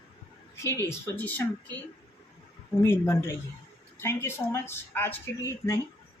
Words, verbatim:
फिर इस पोजीशन की उम्मीद बन रही है। Thank you so much. आज के लिए इतना ही।